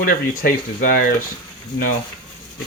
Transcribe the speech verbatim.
whatever your taste desires, you know.